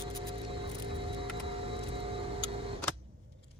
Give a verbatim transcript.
(no speech)